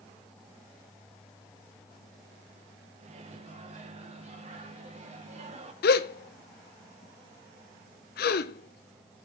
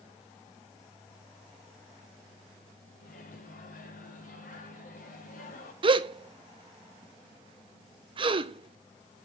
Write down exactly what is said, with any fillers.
(no speech)